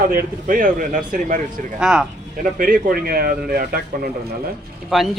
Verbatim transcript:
அதை எடுத்துட்டு போய் ஒரு நர்சரி மாதிரி வச்சிருக்கேன். ஏன்னா பெரிய கோழிங்க அதனுடைய அட்டாக் பண்ணுன்றதுனால இப்போ அஞ்சு